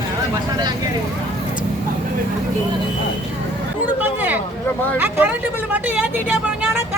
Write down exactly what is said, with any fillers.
Current bill மட்டும் ஏத்திட்டே போறாங்க.